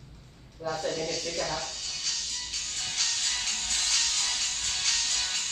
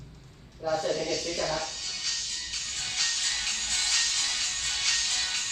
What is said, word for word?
เวลาเสร็จเด็กๆช่วยกันนะ